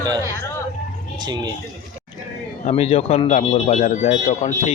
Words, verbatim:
ঝিঙে। আমি যখন রামগড় বাজারে যাই তখন ঠিক